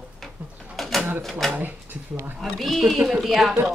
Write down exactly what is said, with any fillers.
Not a fly, to fly. A bee with the apple.